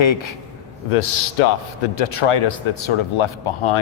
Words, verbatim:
take this stuff, the detritus that's sort of left behind.